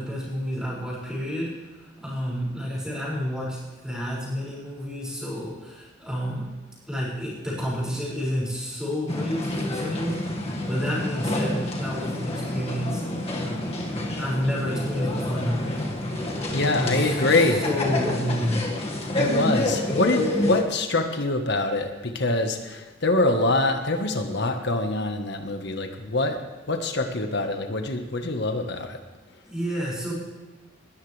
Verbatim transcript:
best movies I've watched, period. Um, like I said, I haven't watched that many movies, so um, like it, the competition isn't so great. But that being said, that was an experience I've never experienced before. Yeah, I agree. It was. What did what struck you about it? Because there were a lot. There was a lot going on in that movie. Like, what what struck you about it? Like, what you what you love about it? Yeah. So